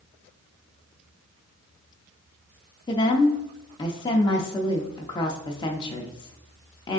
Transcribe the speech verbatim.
To them, I send my salute across the centuries.